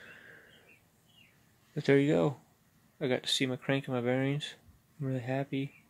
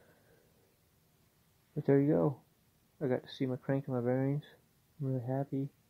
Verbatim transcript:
But there you go. I got to see my crank and my bearings. I'm really happy.